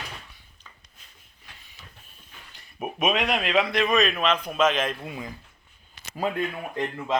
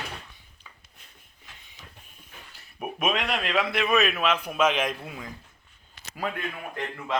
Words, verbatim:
Bon, bon mesdames, je vais me dévoiler nous à son bagage pour moi. Moi de nous aide nous pas